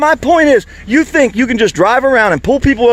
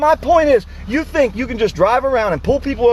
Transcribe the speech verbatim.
My point is, you think you can just drive around and pull people over